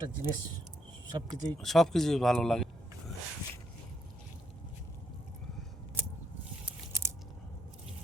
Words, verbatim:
একটা জিনিস সব কিছুই সব কিছুই ভালো লাগে।